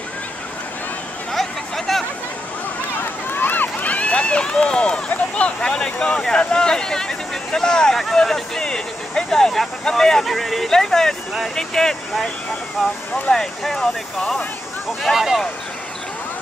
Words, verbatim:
Đấy, sạch sẵn ra. Các công bộ. Các công bộ. Rồi này con, set lại. Set lại. Good, let's see. Hết rồi. Thăm em. Lấy về. Trên trên. Này, không lệ. Theo họ để có. Một tay rồi.